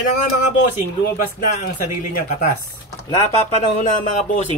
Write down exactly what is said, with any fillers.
Kaya nga mga bossing, lumabas na ang sarili niyang katas. Napapanahon na mga bossing.